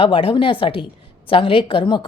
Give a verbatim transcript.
वाढवण्यासाठी चांगले कर्म